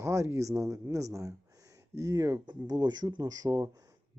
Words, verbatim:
вага різна, не знаю. І було чутно, що